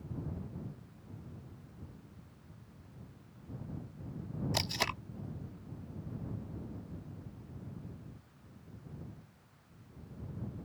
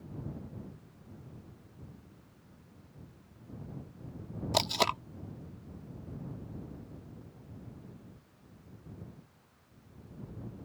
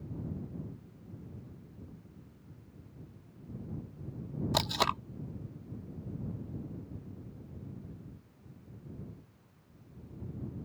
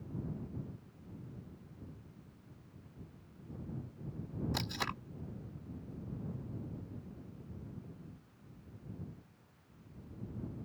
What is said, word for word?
(no speech)